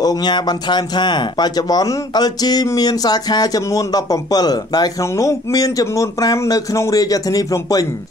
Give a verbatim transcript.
องญาบันทายท่าปัจจุบัน แอล จี มีนสาขาจำนวนดอกปมเปิลได้ขนมนุมีนจำนวนพรำในขนมเรียจธนีพรมปิง